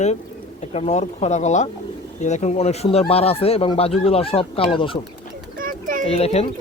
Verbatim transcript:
একটা নর খরা গলা, এই দেখেন অনেক সুন্দর বার আছে এবং বাজুগুলো সব কালো দর্শক। এই দেখেন